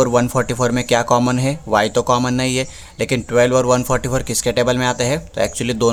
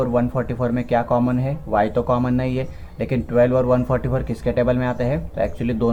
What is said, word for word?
और one forty four में क्या कॉमन है, वाई तो कॉमन नहीं है, लेकिन ट्वेल्व और वन फोर्टी फोर किसके टेबल में आते हैं, तो एक्चुअली दोनों